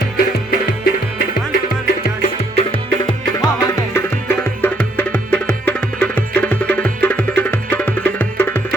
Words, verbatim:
(no speech)